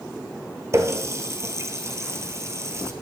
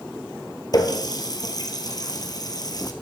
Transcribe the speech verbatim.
(no speech)